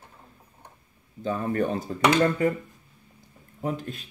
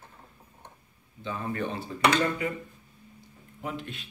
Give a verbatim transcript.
Da haben wir unsere Glühlampe und ich